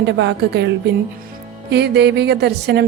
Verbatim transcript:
എൻ്റെ വാക്ക് കേൾവിൻ. ഈ ദൈവിക ദർശനം